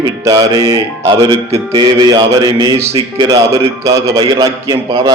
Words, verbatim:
விட்டாரே. அவருக்கு தேவை அவரை நேசிக்கிற, அவருக்காக வைராக்கியம் பாரா